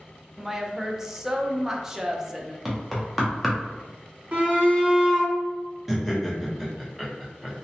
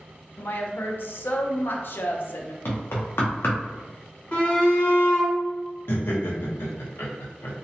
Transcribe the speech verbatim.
whom I have heard so much of, said